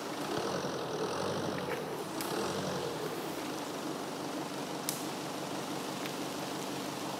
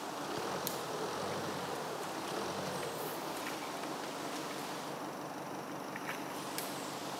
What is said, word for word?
(no speech)